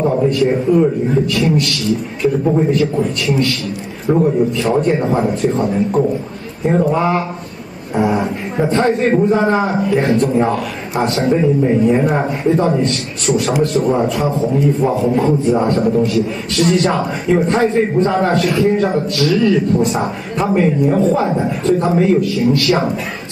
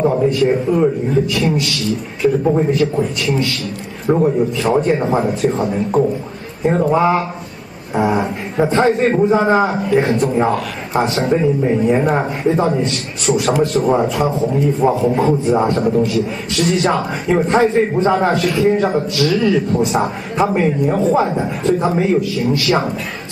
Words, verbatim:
到那些鳄鱼的侵袭，就是不会那些鬼侵袭。如果有条件的话呢，最好能供，听得懂吗？啊，那太岁菩萨呢也很重要啊，省得你每年呢一到你属什么时候啊，穿红衣服啊、红裤子啊，什么东西。实际上，因为太岁菩萨呢是天上的值日菩萨，他每年换的，所以他没有形象。